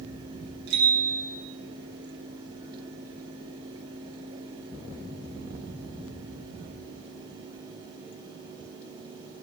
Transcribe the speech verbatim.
(no speech)